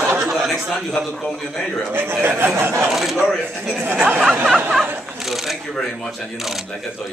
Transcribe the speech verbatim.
Uh, next time you have to call me a mayor. I mean, uh, Gloria. So thank you very much, and you know, like I told you.